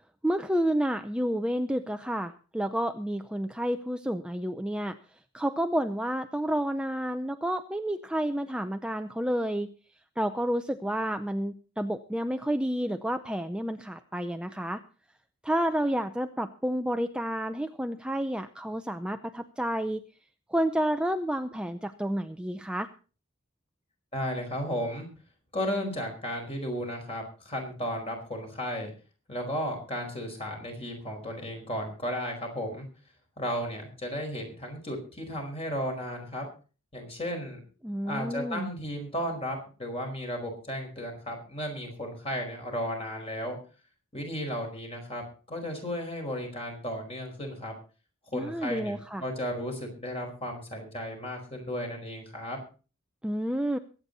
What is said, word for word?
เมื่อคืนน่ะอยู่เวรดึกอะค่ะแล้วก็มีคนไข้ผู้สูงอายุเนี่ยเขาก็บ่นว่าต้องรอนานแล้วก็ไม่มีใครมาถามอาการเขาเลยเราก็รู้สึกว่ามันระบบเนี่ยไม่ค่อยดีหรือว่าแผนเนี่ยมันขาดไปอะนะคะถ้าเราอยากจะปรับปรุงบริการให้คนไข้อะเขาสามารถประทับใจควรจะเริ่มวางแผนจากตรงไหนดีคะได้เลยครับผมก็เริ่มจากการที่ดูนะครับขั้นตอนรับคนไข้แล้วก็การสื่อสารในทีมของตนเองก่อนก็ได้ครับผมเราเนี่ยจะได้เห็นทั้งจุดที่ทำให้รอนานครับอย่างเช่นอือาจจะตั้งม ทีมต้อนรับหรือว่ามีระบบแจ้งเตือนครับเมื่อมีคนไข้เนี่ยรอนานแล้ววิธีเหล่านี้นะครับก็จะช่วยให้บริการต่อเนื่องขึ้นครับคนอ่าไข้เนี่ยดีเลยค่ะก็จะรู้สึกได้รับความใส่ใจมากขึ้นด้วยนั่นเองครับ อืม